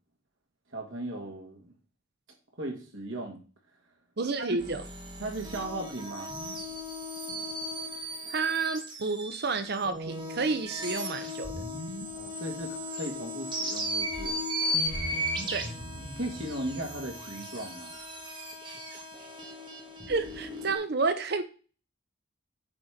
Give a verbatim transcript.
小朋友会使用。不是啤酒。它是消耗品吗？它不算消耗品，可以使用蛮久的。哦，所以是可以重复使用，就是。对。可以形容一下它的形状吗？这样不会太